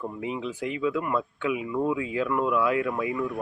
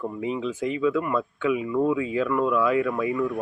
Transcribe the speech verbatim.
இருக்கும். நீங்கள் செய்வதும் மக்கள் நூறு, இருநூறு, ஆயிரம், ஐநூறு